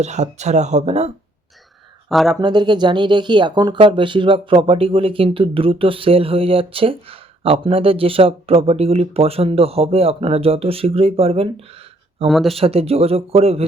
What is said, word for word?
হাতছাড়া হবে না। আর আপনাদেরকে জানিয়ে রাখি, এখনকার বেশিরভাগ প্রপার্টিগুলি কিন্তু দ্রুত সেল হয়ে যাচ্ছে। আপনাদের যেসব প্রপার্টিগুলি পছন্দ হবে আপনারা যত শীঘ্রই পারবেন আমাদের সাথে যোগাযোগ করে